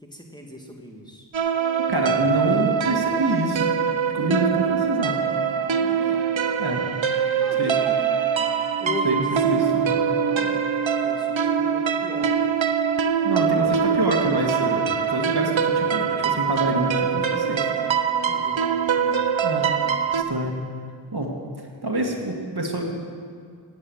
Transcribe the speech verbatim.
O que você tem a dizer sobre isso? Cara, não percebi isso. Comigo não precisava. É, sei. Não sei, não sei se isso. Não, tem bastante tapioca, mas todos os lugares que eu tinha, tipo assim, padaria, tipo francês. É, estranho. Bom, talvez o pessoal.